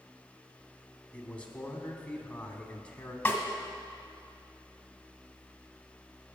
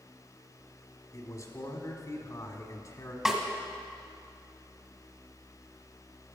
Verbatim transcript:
It was four hundred feet high and terraced.